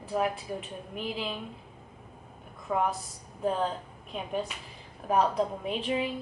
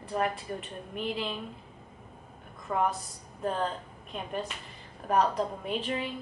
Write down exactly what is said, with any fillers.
until I have to go to a meeting across the campus about double majoring.